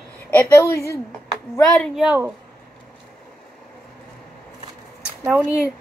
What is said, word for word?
If it was just red and yellow. Now we need